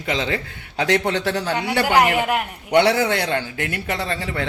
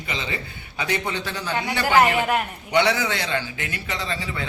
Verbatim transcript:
Colour അതേപോലെ തന്നെ നല്ല ഭംഗിയാണ്, വളരെ റെയറാണ്. ഡെനിം കളർ അങ്ങനെ